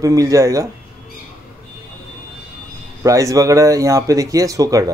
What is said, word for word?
पे मिल जाएगा। प्राइस वगैरह यहाँ पे देखिए शो कर रहा है।